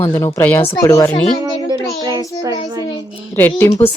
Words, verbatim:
మందును ప్రయాసపడు వారిని రెట్టింపు